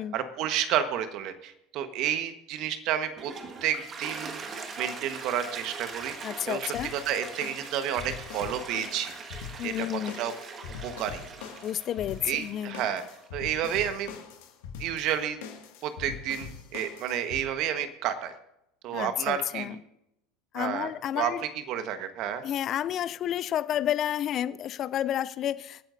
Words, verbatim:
আর পরিষ্কার করে তোলে। তো এই জিনিসটা আমি প্রত্যেকদিন মেইনটেইন করার চেষ্টা করি আচ্ছা, এবং আচ্ছা। সত্যি কথা এর থেকে কিন্তু আমি অনেক ফলও পেয়েছি। যে এটা হুম, কতটা উপকারী। বুঝতে পেরেছি। এই হ্যাঁ। হ্যাঁ, তো এইভাবেই আমি ইউজুয়ালি প্রত্যেকদিন এ মানে এইভাবেই আমি কাটাই। তো আচ্ছা, আপনার আচ্ছা। কি হ্যাঁ, আমার তো আমার আপনি কি করে থাকেন? হ্যাঁ, হ্যাঁ, আমি আসলে সকালবেলা হ্যাঁ, সকালবেলা আসলে